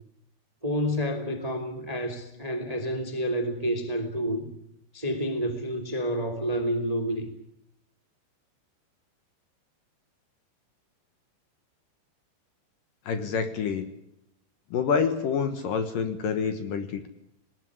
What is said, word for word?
Phones have become as an essential educational tool, shaping the future of learning globally. Exactly. Mobile phones also encourage multitasking